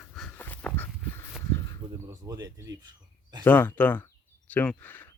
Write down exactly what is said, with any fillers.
Будемо розводити ліпшого. Так, так. Чим